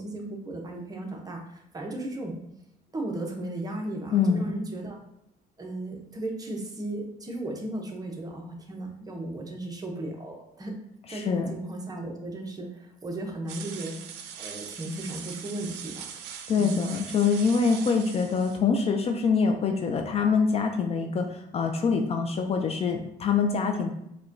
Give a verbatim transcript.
辛辛苦苦的把你培养长大，反正就是这种道德层面的压力吧，嗯、就让人觉得，嗯、呃，特别窒息。其实我听到的时候，我也觉得，哦，天哪，要不我真是受不了。但在这种情况下，我觉得真是，我觉得很难，就是呃，情绪上不出问题吧。对的，就是因为会觉得，同时是不是你也会觉得他们家庭的一个呃处理方式，或者是他们家庭